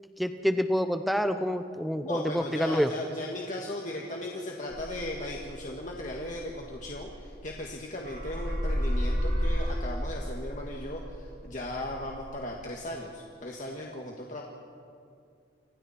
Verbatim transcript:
¿Qué qué te puedo contar o cómo cómo cómo te puedo No, explicarlo yo? ya, ya en mi caso directamente se trata de la distribución de materiales de construcción, que específicamente es un emprendimiento que acabamos de hacer mi hermano y yo, ya vamos para tres años, tres años en conjunto de trabajo.